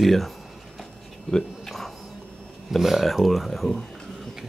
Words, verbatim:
Yeah. Wait. The I hold, I hold. Okay.